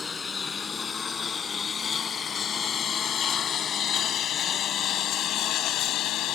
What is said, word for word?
(no speech)